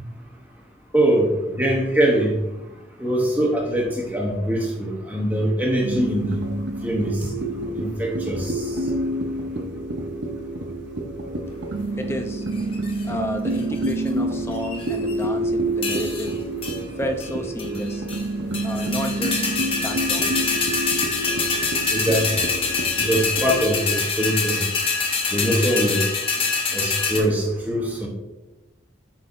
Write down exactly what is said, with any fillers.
Oh, then Kelly. He was so athletic and graceful, and the energy in the film is infectious. It is. Uh, the integration of song and the dance into the narrative felt so seamless, uh, not just background. Exactly. It was part of the storytelling. The emotion was expressed through song.